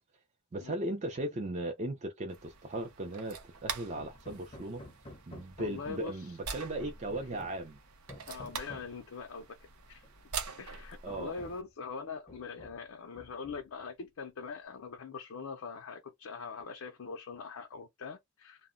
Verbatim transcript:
بس هل أنت شايف إن إنتر كانت تستحق إن هي تتأهل على حساب برشلونة؟ بال... والله ب... بص، بتكلم بقى إيه كوجه عام. اه بعيد عن الانتماء قصدك. اه والله بص، هو انا م- يعني مش هقول لك بقى، انا اكيد كان انتماء، انا بحب برشلونه فكنت هبقى شايف ان برشلونه احق وبتاع.